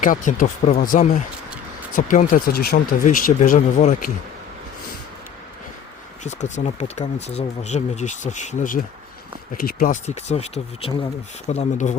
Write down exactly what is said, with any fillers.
Delikatnie to wprowadzamy. Co piąte, co dziesiąte wyjście bierzemy worek i wszystko co napotkamy, co zauważymy, gdzieś coś leży, jakiś plastik, coś, to wyciągamy, wkładamy do worka.